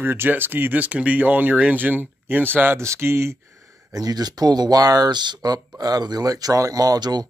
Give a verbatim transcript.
your jet ski. This can be on your engine inside the ski, and you just pull the wires up out of the electronic module